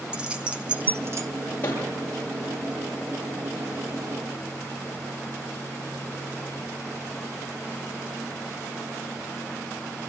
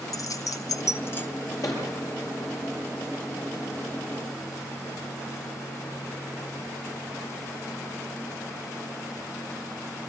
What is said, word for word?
(no speech)